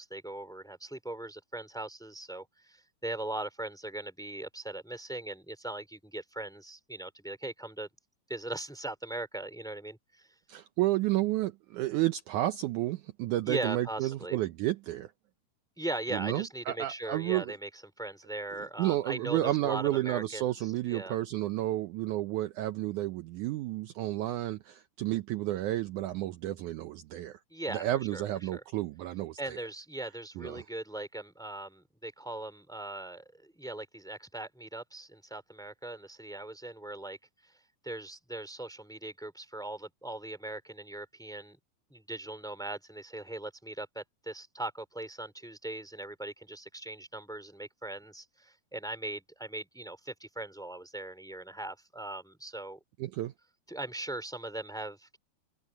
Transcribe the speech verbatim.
They go over and have sleepovers at friends' houses, so they have a lot of friends they're going to be upset at missing, and it's not like you can get friends, you know, to be like, hey, come to visit us in South America. You know what I mean? Well, you know what? I- It's possible that they can Yeah, make plans before possibly. they get there. Yeah, You yeah. I know, just need I, to make I, I sure, yeah, really, they make some friends there. you know, Um, I I know re- there's I'm a not lot of really not a social Americans. media Yeah. person or know, you know, what avenue they would use online to meet people their age, but I most definitely know it's there. The Yeah, for avenues, sure, I for have no sure. clue, but I know it's And there. there's yeah, there's You know, really good like um um they call them uh yeah, like these expat meetups in South America in the city I was in where like there's there's social media groups for all the all the American and European digital nomads, and they say, "Hey, let's meet up at this taco place on Tuesdays," and everybody can just exchange numbers and make friends. And I made I made, you know, fifty friends while I was there in a year and a half. Um so okay. th- I'm sure some of them have